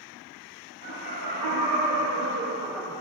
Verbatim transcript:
(no speech)